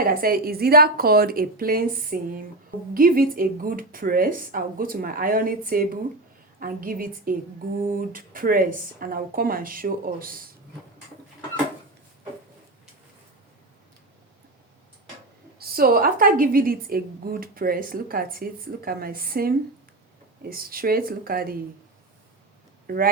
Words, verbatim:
I said is either called a plain seam. Give it a good press. I'll go to my ironing table and give it a good press, and I'll come and show us. So after giving it a good press, look at it, look at my seam, it's straight, look at the right